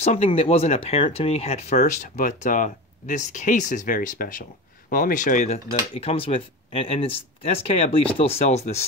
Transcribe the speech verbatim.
something that wasn't apparent to me at first, but uh, this case is very special. Well, let me show you. The, the It comes with, and, and it's S K, I believe, still sells this